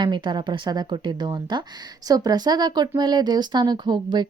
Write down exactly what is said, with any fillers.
ಈ ಥರ ಪ್ರಸಾದ ಕೊಟ್ಟಿದ್ದು ಅಂತ. ಸೊ ಪ್ರಸಾದ ಕೊಟ್ಟ ಮೇಲೆ ದೇವಸ್ಥಾನಕ್ಕೆ ಹೋಗಬೇಕು